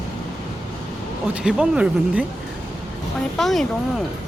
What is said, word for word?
어 대박 넓은데? 아니 빵이 너무